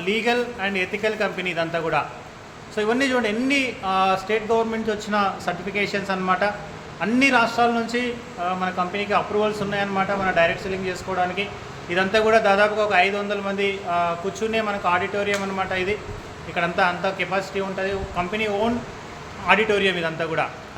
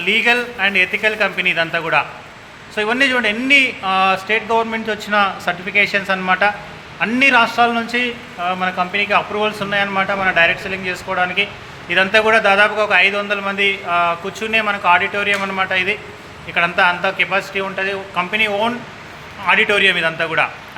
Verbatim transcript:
Legal and ethical company ఇదంతా కూడా. So ఇవన్నీ చూడండి ఎన్ని స్టేట్ గవర్నమెంట్ వచ్చిన సర్టిఫికేషన్స్ అనమాట. అన్ని రాష్ట్రాల నుంచి మన కంపెనీకి అప్రూవల్స్ ఉన్నాయన్నమాట మన డైరెక్ట్ సెల్లింగ్ చేసుకోవడానికి. ఇదంతా కూడా దాదాపుగా ఒక ఐదు వందల మంది కూర్చునే మనకు ఆడిటోరియం అనమాట ఇది. ఇక్కడంతా అంతా కెపాసిటీ ఉంటుంది, కంపెనీ ఓన్ ఆడిటోరియం ఇదంతా కూడా.